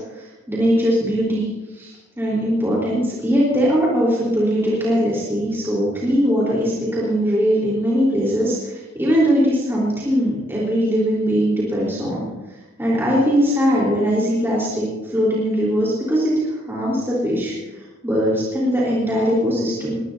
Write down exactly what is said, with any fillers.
the nature's beauty and importance, yet they are often polluted carelessly. So, clean water is becoming rare in many places, even though it is something every living being depends on. And I feel sad when I see plastic floating in rivers because it harms the fish, birds, and the entire ecosystem.